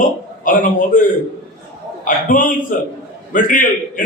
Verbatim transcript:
அதை நம்ம வந்து அட்வான்ஸ் மெட்டீரியல்